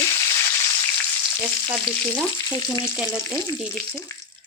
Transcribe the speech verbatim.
তেজপাত দুখিলা সেইখিনি তেলতে দি দিছোঁ